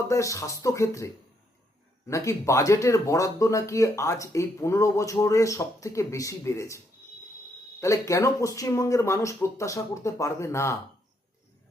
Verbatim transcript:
স্বাস্থ্যক্ষেত্রে নাকি বাজেটের বরাদ্দ নাকি আজ এই পনেরো বছরে সব থেকে বেশি বেড়েছে। তাহলে কেন পশ্চিমবঙ্গের মানুষ প্রত্যাশা করতে পারবে না